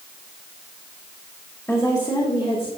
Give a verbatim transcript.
As I said, we had